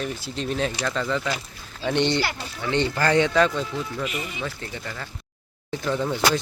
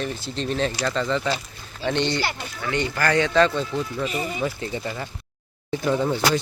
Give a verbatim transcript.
સિદ્ધિવિનાયક જતા જતા અને અને ભાઈ હતા, કોઈ ભૂત નહોતું, મસ્તી કરતા હતા. મિત્રો તમે જોઈ